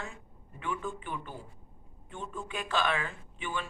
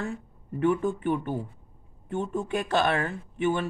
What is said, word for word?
due to Q to, Q to के कारण Q one